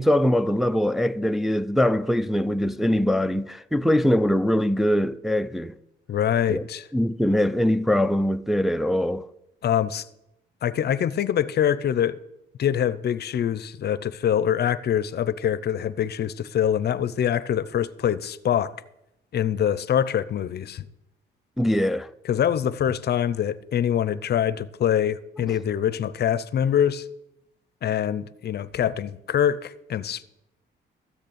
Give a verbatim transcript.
talking about the level of actor that he is, it's not replacing it with just anybody. You're replacing it with a really good actor. Right. You shouldn't have any problem with that at all. Um, I can I can think of a character that did have big shoes uh, to fill, or actors of a character that had big shoes to fill, and that was the actor that first played Spock in the Star Trek movies. Yeah. Because that was the first time that anyone had tried to play any of the original cast members. And, you know, Captain Kirk and